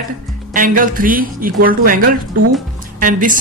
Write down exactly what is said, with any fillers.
angle three equal to angle two, and this